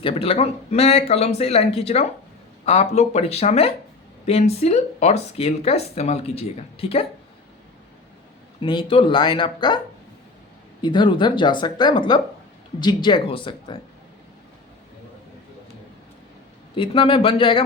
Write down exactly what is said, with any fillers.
Capital account. मैं कलम से ही लाइन खींच रहा हूँ, आप लोग परीक्षा में पेंसिल और स्केल का इस्तेमाल कीजिएगा, ठीक है, नहीं तो लाइन आपका इधर उधर जा सकता है, मतलब जिगजैग हो सकता है। तो इतना में बन जाएगा।